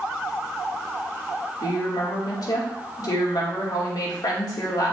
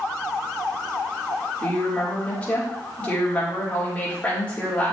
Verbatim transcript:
Do you remember, Mitya? Do you remember how we made friends here last